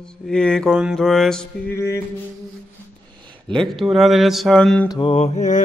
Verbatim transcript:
y con tu espíritu. Lectura del Santo